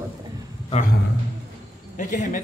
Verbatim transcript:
Aham. É que remete